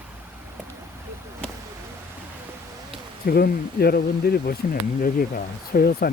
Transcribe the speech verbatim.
지금 여러분들이 보시는 여기가 소요산